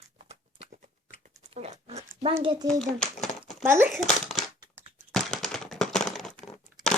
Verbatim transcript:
Ben getirdim. Balık.